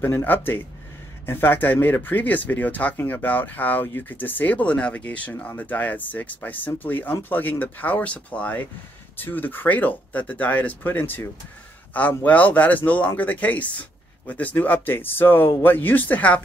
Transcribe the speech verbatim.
been an update. In fact, I made a previous video talking about how you could disable the navigation on the Diad six by simply unplugging the power supply to the cradle that the Diad is put into. Um, well, that is no longer the case with this new update. So what used to happen